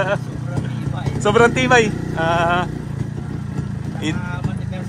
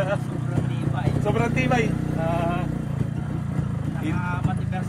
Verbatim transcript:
Sobrang tibay. Ah, in